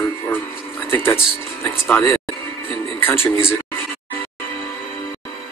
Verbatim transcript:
or I think that's I think that's about it in, in country music.